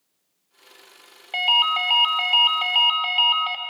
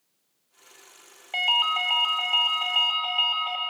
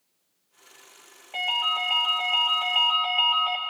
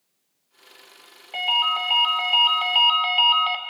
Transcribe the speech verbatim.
(no speech)